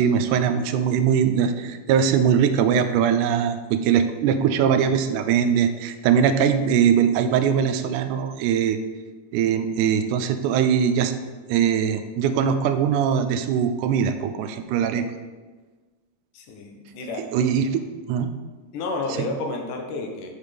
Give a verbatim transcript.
Sí, me suena mucho, muy, muy, debe ser muy rica, voy a probarla, porque la, la he escuchado varias veces, la venden. También acá hay, eh, hay varios venezolanos, eh, eh, eh, entonces to- hay, ya, se- eh, yo conozco algunos de sus comidas, po, por ejemplo la arepa. Sí. Eh, Mira, Oye, ¿y tú? ¿Ah? no, no, te iba a Sí. comentar que, que